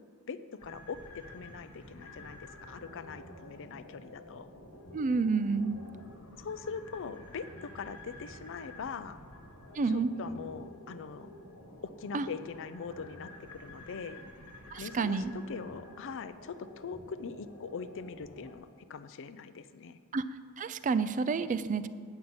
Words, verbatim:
ベッドから起きて止めないといけないじゃないですか、歩かないと止めれない距離だと。うん。そうするとベッドから出てしまえばうんうちょっとはん。もうあの起きなきゃいあ、けないモードになってくるので、目確か覚ましに。時計を、はい、ちょっと遠くにいっこ置いてみるっていうのも手かもしれないですね。あ、確かにそれいいですね。